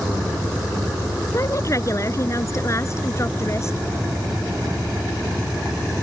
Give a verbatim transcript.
Toilet regular, he announced at last, and dropped the risk.